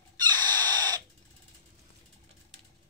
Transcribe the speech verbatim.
(no speech)